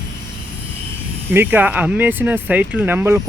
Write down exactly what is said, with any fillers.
మీకు ఆ అమ్మేసిన సైట్ల నెంబర్లు